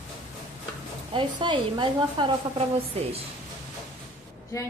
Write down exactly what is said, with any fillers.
É isso aí, mais uma farofa pra vocês. Gente,